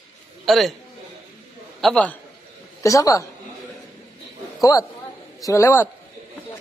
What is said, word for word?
Are, apa? Tes apa? Kuat? Sudah lewat?